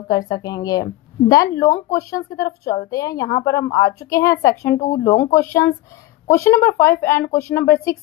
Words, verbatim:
कर सकेंगे। Then long questions की तरफ चलते हैं। यहाँ पर हम आ चुके हैं section two long questions. Question number five and question number six